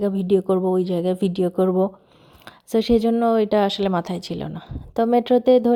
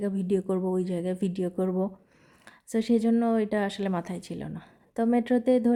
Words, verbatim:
Video করব, ওই জায়গায় ভিডিও করব। সো সেই জন্য এটা আসলে মাথায় ছিল না। তো মেট্রোতে